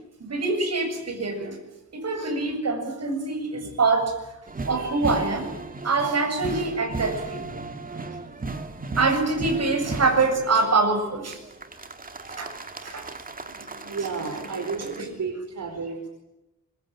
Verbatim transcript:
Belief shapes behavior. If I believe consistency is part of who I am, I'll naturally act that way. Identity based habits are powerful. Yeah, identity based habits